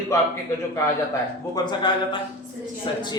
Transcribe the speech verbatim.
को आपके को जो कहा जाता है वो कौन सा कहा जाता है? सच्ची।